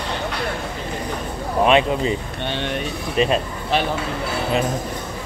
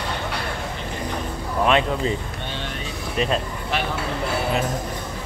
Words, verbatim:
Assalamualaikum Abi. Hai. Sihat? Alhamdulillah.